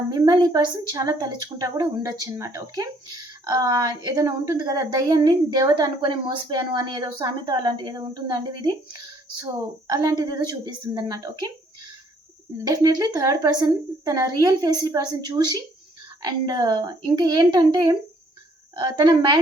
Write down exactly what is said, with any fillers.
మిమ్మల్ని ఈ పర్సన్ చాలా తలుచుకుంటా కూడా ఉండొచ్చు అనమాట. ఓకే, ఏదైనా ఉంటుంది కదా, దయ్యాన్ని దేవత అనుకొని మోసపోయాను అని ఏదో సామెత అలాంటిది ఏదో ఉంటుందండి ఇది. సో అలాంటిది ఏదో చూపిస్తుంది అనమాట. ఓకే, డెఫినెట్లీ థర్డ్ పర్సన్ తన రియల్ ఫేస్ ఈ పర్సన్ చూసి, అండ్ ఇంకా ఏంటంటే తన మైండ్